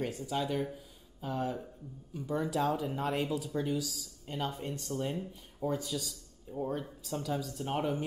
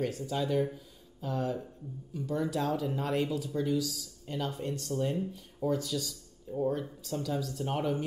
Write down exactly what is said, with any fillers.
It's either uh, burnt out and not able to produce enough insulin, or it's just, or sometimes it's an autoimmune